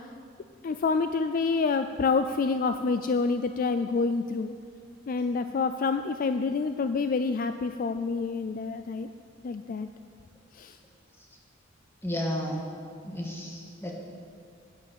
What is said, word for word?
and for me it will be a proud feeling of my journey that I'm going through. And uh, for, from if I'm doing it, it will be very happy for me and uh, right like that. Yeah, it's that